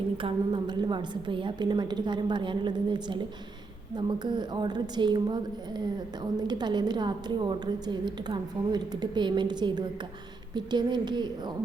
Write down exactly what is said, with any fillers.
ഈ കാണുന്ന നമ്പറിൽ വാട്സപ്പ് ചെയ്യുക. പിന്നെ മറ്റൊരു കാര്യം പറയാനുള്ളതെന്ന് വെച്ചാൽ നമുക്ക് ഓർഡർ ചെയ്യുമ്പോൾ ഒന്നെങ്കിൽ തലേന്ന് രാത്രി ഓർഡർ ചെയ്തിട്ട് കൺഫേം വരുത്തിയിട്ട് പേയ്മെൻറ്റ് ചെയ്ത് വെക്കുക. പിറ്റേന്ന് എനിക്ക്